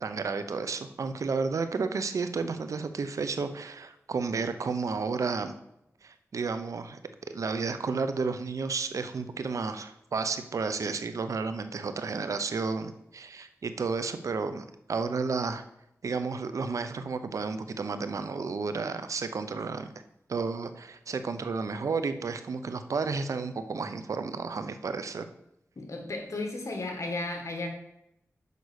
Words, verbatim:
tan grave y todo eso. Aunque la verdad creo que sí estoy bastante satisfecho con ver cómo ahora, digamos, eh, la vida escolar de los niños es un poquito más fácil, por así decirlo. Claramente es otra generación y todo eso, pero ahora la, digamos, los maestros como que ponen un poquito más de mano dura, se controlan todo, se controla mejor y pues como que los padres están un poco más informados a mi parecer. Pe- Tú dices allá, allá, allá.